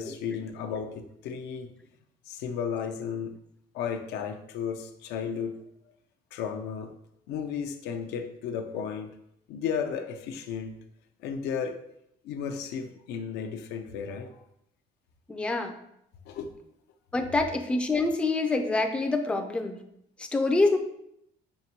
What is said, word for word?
was reading about the three symbolizing or a character's childhood trauma. Movies can get to the point. They are the efficient and they are immersive in a different way, right? Yeah, but that efficiency is exactly the problem. Stories